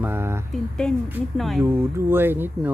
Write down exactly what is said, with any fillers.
มาตื่นเต้นนิดหน่อยอยู่ด้วยนิดหน่อย